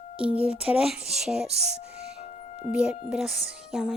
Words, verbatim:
İngiltere şey bir biraz yana